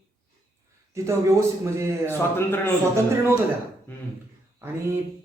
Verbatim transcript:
तिथं व्यवस्थित म्हणजे स्वातंत्र्य स्वातंत्र्य नव्हतं त्याला. आणि